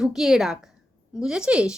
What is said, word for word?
ঢুকিয়ে রাখ, বুঝেছিস?